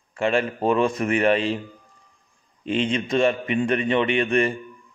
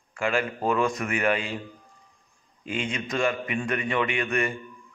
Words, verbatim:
കടൽ പൂർവ്വസ്ഥിതിയിലായി. ഈജിപ്തുകാർ പിന്തിരിഞ്ഞോടിയത്